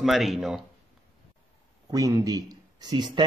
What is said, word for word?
marino. Quindi sistema